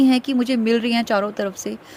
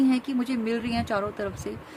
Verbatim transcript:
हैं कि मुझे मिल रही हैं चारों तरफ से।